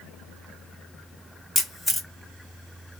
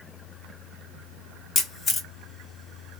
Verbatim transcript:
(no speech)